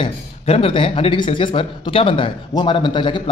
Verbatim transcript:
गर्म करते हैं हंड्रेड डिग्री सेल्सियस पर तो क्या बनता है, वो हमारा बनता है जाके